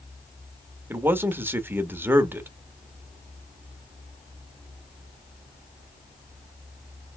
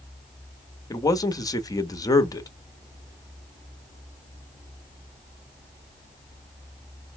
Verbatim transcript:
It wasn't as if he had deserved it.